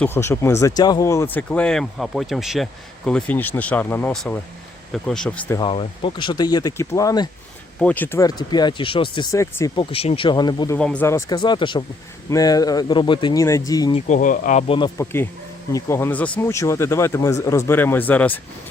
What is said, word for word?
Тухо, щоб ми затягували це клеєм, а потім ще, коли фінішний шар наносили, також, щоб встигали. Поки що є такі плани. По четвертій, п'ятій, шостій секції поки що нічого не буду вам зараз казати, щоб не робити ні надій, нікого, або навпаки, нікого не засмучувати. Давайте ми розберемось зараз